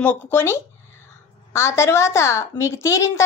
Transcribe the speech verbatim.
మొక్కుకొని ఆ తర్వాత మీకు తీరిన